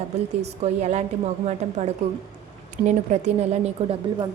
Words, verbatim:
డబ్బులు తీసుకో, ఎలాంటి మొహమాటం పడకు, నేను ప్రతి నెల నీకు డబ్బులు పంపి